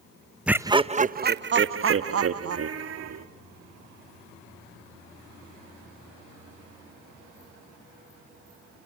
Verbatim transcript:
(no speech)